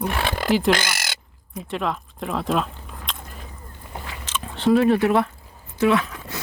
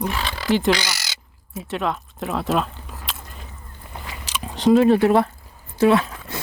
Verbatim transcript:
니, 니 들어가. 니 들어가. 들어가, 들어가. 순돌이도 들어가. 들어가.